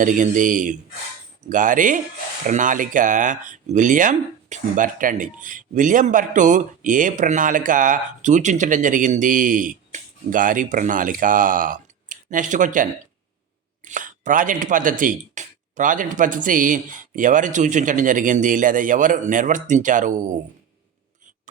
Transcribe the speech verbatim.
జరిగింది. గారి ప్రణాళిక విలియం బర్ట్ అండి. విలియం బర్టు ఏ ప్రణాళిక సూచించడం జరిగింది? గారి ప్రణాళిక. నెక్స్ట్ క్వశ్చన్, ప్రాజెక్ట్ పద్ధతి. ప్రాజెక్ట్ పద్ధతి ఎవరు సూచించడం జరిగింది లేదా ఎవరు నిర్వర్తించారు?